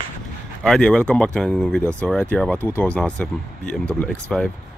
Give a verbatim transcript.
Alright, yeah, welcome back to another new video. So right here I have a two thousand seven B M W X five